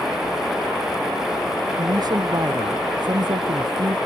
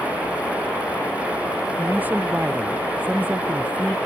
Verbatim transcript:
Nice and bright out. Sun's up in a few